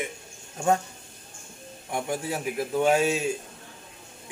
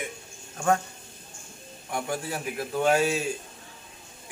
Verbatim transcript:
apa apa itu yang diketuai